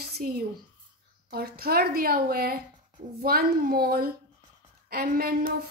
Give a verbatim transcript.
सी you और third दिया हुआ है one mole M N O